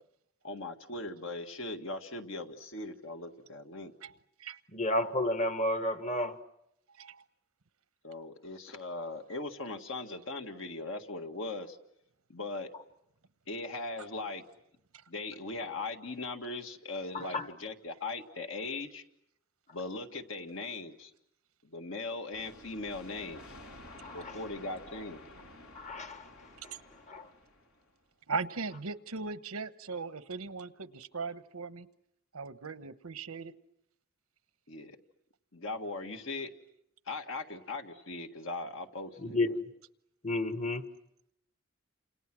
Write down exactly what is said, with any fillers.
on my Twitter, but it should y'all should be able to see it if y'all look at that link. Yeah, I'm pulling that mug up now. So it's uh, it was from a Sons of Thunder video. That's what it was, but it has like they we had I D numbers, uh, like projected height, the age, but look at their names, the male and female names before they got changed. I can't get to it yet, so if anyone could describe it for me, I would greatly appreciate it. Yeah, Gabo, are you see it? I I can I can see it because I I posted it. Yeah. Mm-hmm.